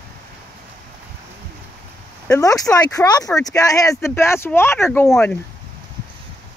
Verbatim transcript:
It looks like Crawford's got has the best water going.